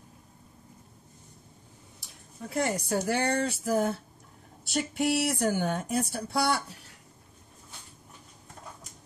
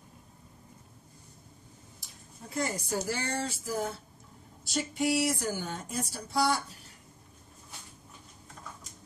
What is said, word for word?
Okay, so there's the chickpeas in the Instant Pot.